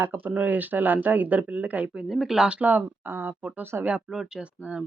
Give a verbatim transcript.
Makeup, hair style అంతా ఇద్దరు పిల్లలకి అయిపోయింది. మీకు లాస్ట్‌లో ఆహ్, ఫోటోస్ అవి అప్‌లోడ్ చేస్తున్నాను.